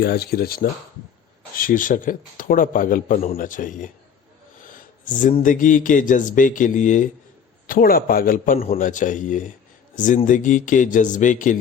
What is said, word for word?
आज की रचना शीर्षक है थोड़ा पागलपन होना चाहिए। जिंदगी के जज्बे के लिए थोड़ा पागलपन होना चाहिए। जिंदगी के जज्बे के लिए